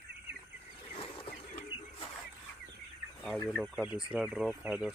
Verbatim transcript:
आज ये लोग का दूसरा ड्रॉप है दोस्तों।